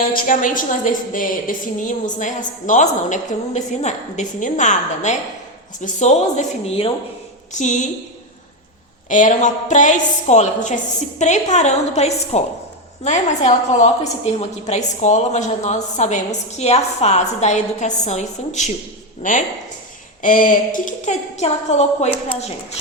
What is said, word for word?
Antigamente nós de, de, definimos, né? As, nós não, né? Porque eu não defini, defini nada, né? As pessoas definiram que era uma pré-escola, que a gente estivesse se preparando para a escola, né? Mas ela coloca esse termo aqui para a escola, mas já nós sabemos que é a fase da educação infantil, né? É, o que, que, que ela colocou aí pra gente?